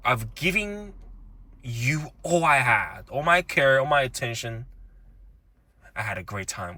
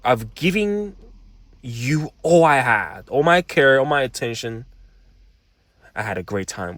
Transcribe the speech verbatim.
of giving you all I had, all my care, all my attention. I had a great time.